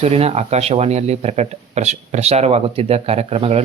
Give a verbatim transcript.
ಮೈಸೂರಿನ ಆಕಾಶವಾಣಿಯಲ್ಲಿ ಪ್ರಕಟ ಪ್ರಸಾರವಾಗುತ್ತಿದ್ದ ಕಾರ್ಯಕ್ರಮಗಳನ್ನು